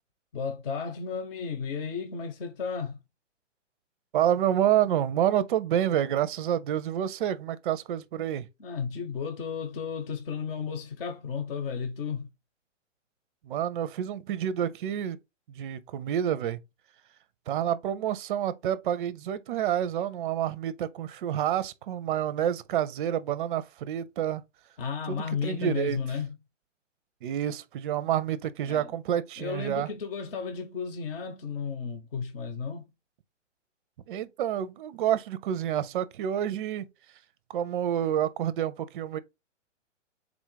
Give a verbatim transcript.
Boa tarde, meu amigo. E aí, como é que você tá? Fala, meu mano. Mano, eu tô bem, velho. Graças a Deus. E você? Como é que tá as coisas por aí? Ah, de boa, tô, tô, tô esperando meu almoço ficar pronto, ó, velho. E tu? Mano, eu fiz um pedido aqui de comida, velho. Tava na promoção até, paguei dezoito reais, ó, numa marmita com churrasco, maionese caseira, banana frita, Ah, tudo que tem marmita mesmo, direito. né? Isso, pedi uma marmita aqui já Ah, eu completinha lembro que já. tu gostava de cozinhar, tu não curte mais, não? Então, eu, eu gosto de cozinhar, só que hoje, como eu acordei um pouquinho